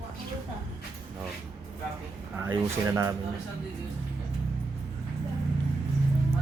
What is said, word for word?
No. Ayusin na namin.